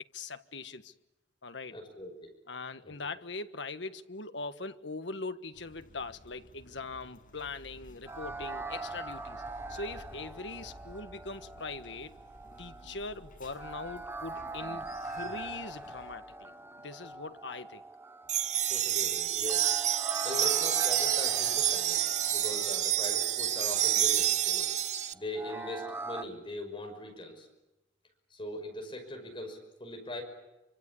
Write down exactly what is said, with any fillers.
expectations. All right. Absolutely. And in that way, private school often overload teacher with tasks like exam planning, reporting, extra duties. So if every school becomes private, teacher burnout could increase dramatically. This is what I think. Totally agree. Yes. And let's not forget the business angle because uh, the private schools are often businesses, you know. They invest money, they want returns. So if the sector becomes fully private,